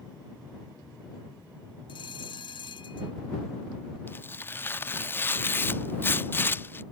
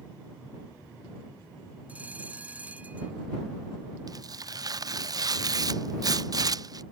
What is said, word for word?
(no speech)